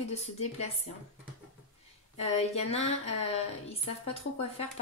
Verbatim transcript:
de se déplacer. Il hein. euh, y en a, euh, ils savent pas trop quoi faire.